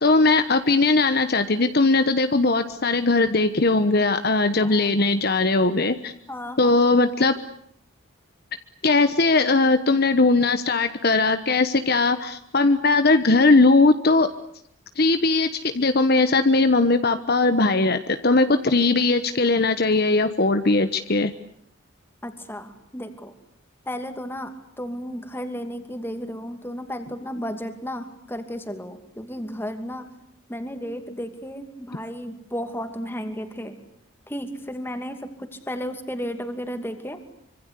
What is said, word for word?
तो मैं ओपिनियन जानना चाहती थी, तुमने तो देखो बहुत सारे घर देखे होंगे अ, जब लेने जा रहे होगे, हाँ तो हाँ। मतलब कैसे अ, तुमने ढूंढना स्टार्ट करा, कैसे क्या? और मैं अगर घर लूं तो थ्री बी एच के, देखो मेरे साथ मेरे मम्मी पापा और भाई रहते हैं, तो मेरे को थ्री बी एच के लेना चाहिए या फोर बी एच के? अच्छा, देखो, पहले तो ना, तुम घर लेने की देख रहे हो तो ना पहले तो अपना बजट ना करके चलो, क्योंकि घर ना, मैंने रेट देखे भाई, बहुत महंगे थे। ठीक, फिर मैंने सब कुछ पहले उसके रेट वगैरह देखे,